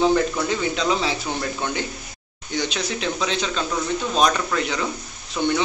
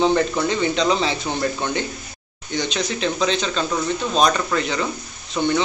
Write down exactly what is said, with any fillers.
Minimum పెట్టుకోండి, వింటర్లో maximum పెట్టుకోండి. ఇది వచ్చేసి temperature control with water pressure. So minimum